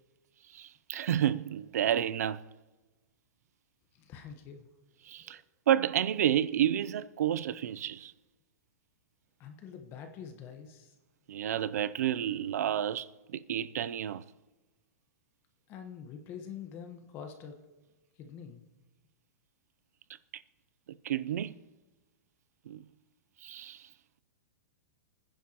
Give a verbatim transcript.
There enough. Thank you. But anyway, E Vs are cost efficient. Until the batteries dies. Yeah, the battery lasts the eight ten years. And replacing them cost a kidney. The kidney?